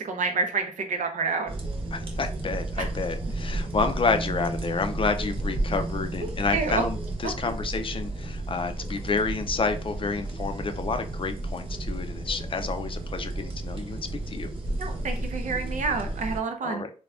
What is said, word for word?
nightmare trying to figure that part out. I bet, I bet. Well, I'm glad you're out of there. I'm glad you've recovered, and, and I Ew. found this conversation uh, to be very insightful, very informative, a lot of great points to it, and it's, as always, a pleasure getting to know you and speak to you. No, thank you for hearing me out. I had a lot of All fun. right.